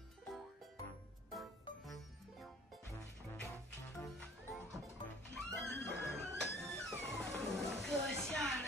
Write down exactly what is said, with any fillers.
哥下来。